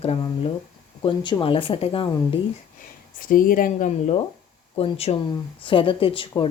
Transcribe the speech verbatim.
క్రమంలో కొంచెం అలసటగా ఉండి శ్రీరంగంలో కొంచెం స్వెద తెచ్చుకోవడం